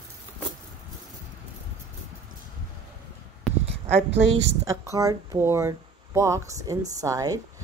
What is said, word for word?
I placed a cardboard box inside